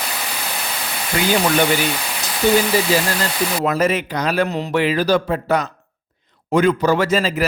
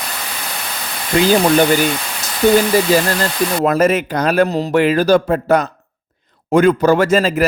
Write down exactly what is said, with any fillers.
പ്രിയമുള്ളവരെ, ക്രിസ്തുവിൻ്റെ ജനനത്തിന് വളരെ കാലം മുമ്പ് എഴുതപ്പെട്ട ഒരു പ്രവചന ഗ്രന്ഥം